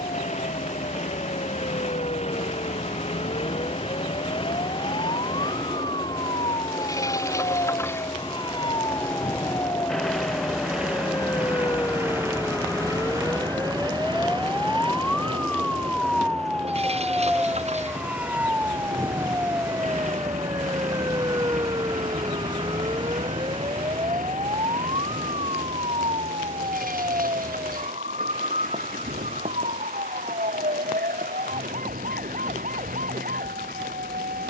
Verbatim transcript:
(no speech)